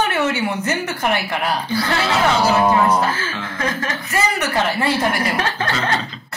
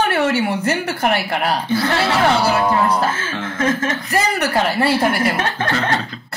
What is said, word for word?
料理も全部辛いから、それには驚きました。全部辛い。何食べても。